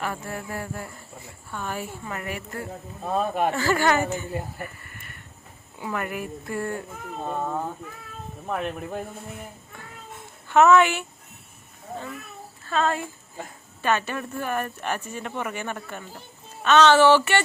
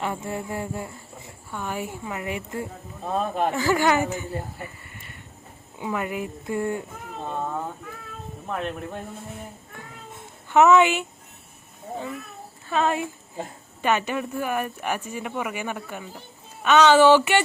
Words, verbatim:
അതെ അതെ അതെ. ഹായ്. മഴയത്ത് മഴയത്ത് ഹായ് ഹായ്. ടാറ്റ എടുത്ത് അച്ഛൻ്റെ പുറകെ നടക്കാനുണ്ടോ? ആ നോക്കിയാ